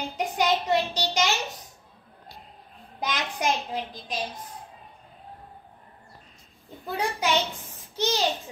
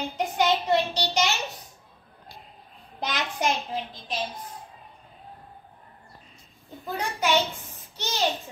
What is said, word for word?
Left side twenty times, back side twenty times. ఇప్పుడు thighs కి